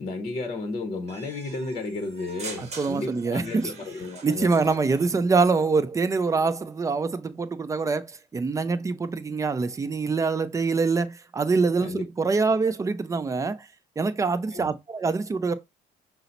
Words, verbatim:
இந்த அங்கீகாரம் வந்து உங்க மனைவி கிட்ட இருந்து கிடைக்கிறது அற்புதமா கண்டிப்பா சொன்னீங்க. ஆகாயத்துல பறக்குதுங்க அந்த நிச்சயமா அளவுக்கு. நம்ம எது செஞ்சாலும் ஒரு தேநீர் ஒரு அவசரத்துக்கு அவசரத்துக்கு போட்டு கொடுத்தா கூட என்னங்க டீ போட்டிருக்கீங்க, அதுல சீனி இல்ல, அதுல தேயிலை இல்ல, அது இல்ல இதுலன்னு சொல்லி கண்டிப்பா. குறையாவே சொல்லிட்டு இருந்தவங்க எனக்கு அதிர்ச்சி ம். அதிர்ச்சி விட்டு